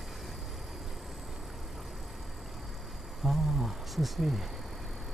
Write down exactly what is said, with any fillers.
아, 스시.